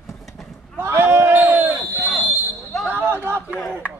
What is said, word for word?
Bravo, Rocky!